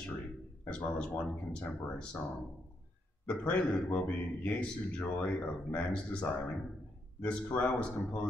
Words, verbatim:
as well as one contemporary song. The prelude will be Jesu Joy of Man's Desiring. This chorale was composed